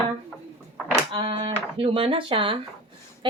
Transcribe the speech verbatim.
uh, luma na siya.